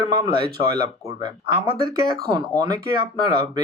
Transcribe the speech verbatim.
মামলায় জয়লাভ করবেন। আমাদেরকে এখন অনেকে আপনারা